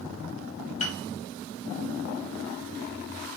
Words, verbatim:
(no speech)